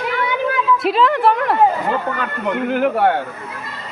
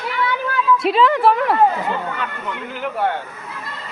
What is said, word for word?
छिटो जाउँ न